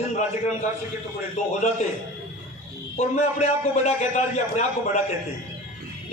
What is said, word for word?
राज्यक्रम का के टुकड़े दो हो जाते और मैं अपने आप को बड़ा कहता, ये अपने आप को बड़ा कहते